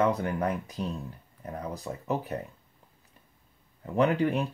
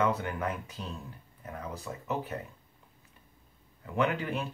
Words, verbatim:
two thousand nineteen, and I was like, okay, I want to do ink